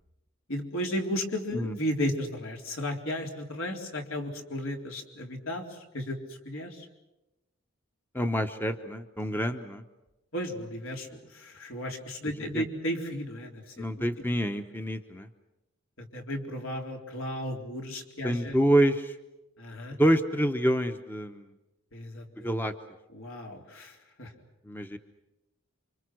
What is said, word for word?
E depois em busca de Hum. vida extraterrestre. Será que há extraterrestres? Será que há outros planetas habitados que a gente desconhece? É o mais certo, né? Tão grande, não é? Pois, o universo, eu acho que isso É nem tem, nem gigante. tem fim, não é? Deve ser Não tem muito. fim, é infinito, né? Portanto, é bem provável que lá há algures que Tem haja. dois Aham, dois trilhões de, de exatamente. galáxias. Uau! Imagina.